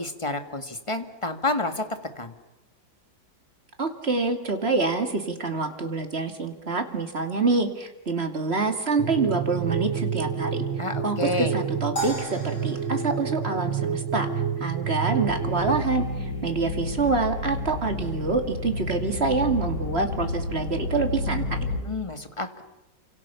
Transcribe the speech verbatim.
secara konsisten tanpa merasa tertekan. Oke, coba ya sisihkan waktu belajar singkat, misalnya nih lima belas sampai dua puluh menit setiap hari. Ah, Fokus ke oke. satu topik seperti asal-usul alam semesta agar nggak kewalahan. Media visual atau audio itu juga bisa ya membuat proses belajar itu lebih santai. Hmm, masuk akal.